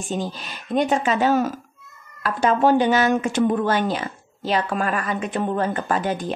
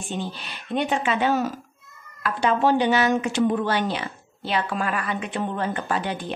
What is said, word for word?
di sini. Ini terkadang ataupun dengan kecemburuannya, ya, kemarahan, kecemburuan kepada dia.